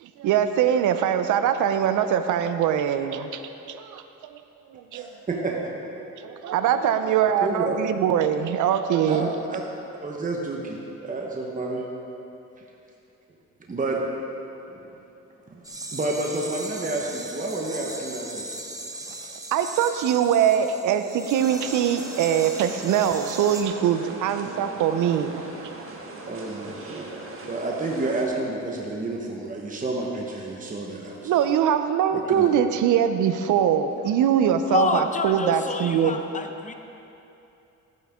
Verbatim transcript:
You're saying a fine. So at that time you were not a fine boy. At that time you were an ugly boy. Okay. I was just joking. Uh, so, mommy. But, but, but, but, let me ask you, why were you asking that question? I thought you were a security uh, personnel, so you could answer for me. Um, well, I think you're asking because of the uniform, right? You saw my picture and you saw that I was. No, you have mentioned it here before. You yourself have told us you were.